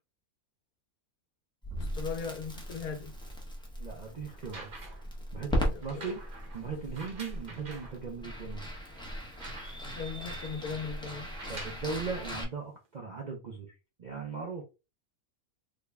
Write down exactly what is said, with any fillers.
استراليا هذه لا هذيك بحب راسي بحب الهندي بحب المنتج الامريكاني بحب المنتج الامريكاني الدولة اللي عندها اكتر عدد جزر يعني معروف